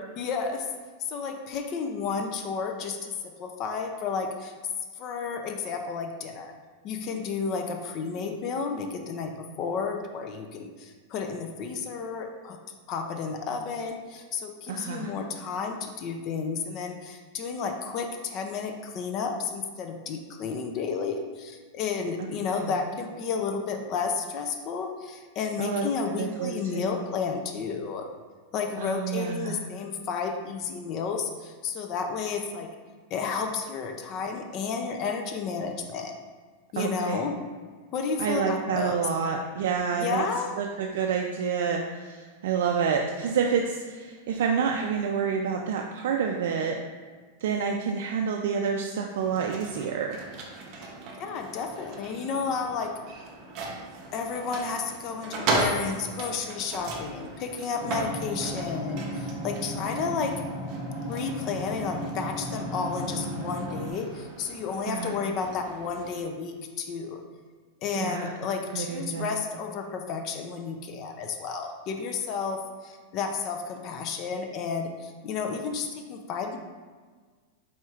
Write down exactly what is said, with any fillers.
Yes. So like picking one chore just to simplify it for like s- for example like dinner. You can do like a pre-made meal, make it the night before to where you can put it in the freezer, put, pop it in the oven. So it gives you more time to do things and then doing like quick ten minute cleanups instead of deep cleaning daily. And you know, that can be a little bit less stressful and Oh, making that's a a good way weekly to say meal it. plan too like rotating the Yeah. same five easy meals so that way it's like it helps your time and your energy management, you know? Okay. What do you I feel like about that a those? lot. Yeah, Yeah? that's like a good idea. I love it. Because if it's if I'm not having to worry about that part of it, then I can handle the other stuff a lot easier. Yeah, definitely. You know how like everyone has to go into errands, grocery shopping, picking up medication. Like try to like pre-plan and like batch them all in just one day. So you only have to worry about that one day a week too. And Yeah, like that's a good choose idea. rest over perfection when you can as well. Give yourself that self compassion and, you know, even just taking five